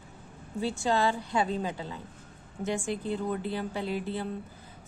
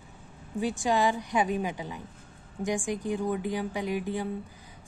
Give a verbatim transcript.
which are heavy metal ion, जैसे कि rhodium, palladium,